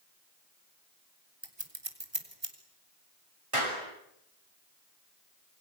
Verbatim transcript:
(no speech)